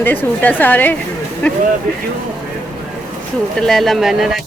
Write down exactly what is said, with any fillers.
ਦੇ ਸੂਟ ਆ ਸਾਰੇ ਸੂਟ ਲੈ ਲਾ ਮੈਨੇ